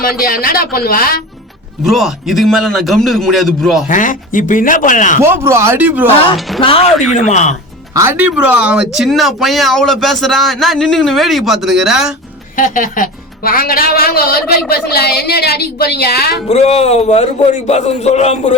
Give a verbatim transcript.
மண்டியா என்னடா பண்ணுவா ப்ரோ? இதுக்கு மேல நான் கம்னு இருக்க முடியாது ப்ரோ. இப்போ என்ன பண்ணலாம்? போ ப்ரோ, அடி ப்ரோ. நான் அடிக்கணுமா? அடி ப்ரோ. அவன் சின்ன பையன் அவ்வளவு பேசுறான், நான் நின்னுன்னு வேடிக்கை பாத்துனுங்கற. வாங்கடா வாங்க, ஒரு பைக் பசங்களா என்னடா அடிக்க போறீங்க ப்ரோ? ஒரு பைக் பசங்க சொல்றான் ப்ரோ.